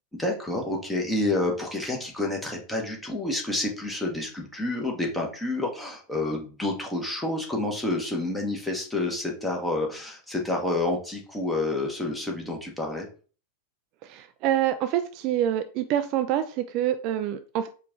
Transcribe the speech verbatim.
D'accord, OK et heu, pour quelqu'un qui connaîtrait pas du tout, est-ce que c'est plus, heu, des sculptures, des peintures, heu, d'autres choses? Comment se se manifeste, heu, cet art, heu, cet art, heu, antique ou heu, ce celui dont tu parlais? Heu, en fait, ce qui est, heu, hyper sympa, c'est que, hem, en f